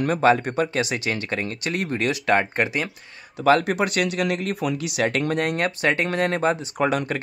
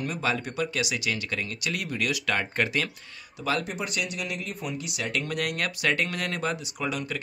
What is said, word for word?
में वॉलपेपर कैसे चेंज करेंगे। चलिए वीडियो स्टार्ट करते हैं। तो वॉलपेपर चेंज करने के लिए फ़ोन की सेटिंग में जाएंगे आप। सेटिंग में जाने के बाद स्क्रॉल डाउन करके